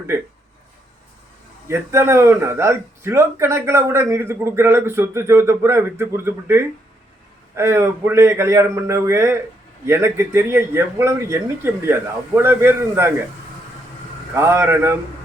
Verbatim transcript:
எத்தனை அதாவது கிலோ கணக்கில் கூட நிறுத்து கொடுக்குற அளவுக்கு சொத்து சொத்தை பூரா விற்று கொடுத்துவிட்டு பிள்ளைய கல்யாணம் பண்ணவங்க எனக்கு தெரிய எவ்வளவு எண்ணிக்க முடியாது, அவ்வளோ பேர் இருந்தாங்க. காரணம்